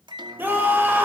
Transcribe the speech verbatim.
(no speech)